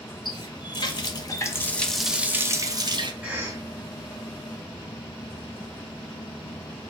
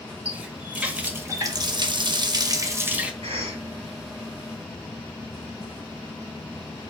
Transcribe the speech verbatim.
(no speech)